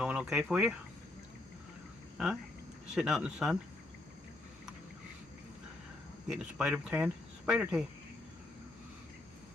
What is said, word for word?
Going okay for you? Huh? Sitting out in the sun? Getting a spider tan? Spider tan.